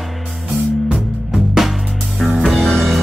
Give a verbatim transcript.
(no speech)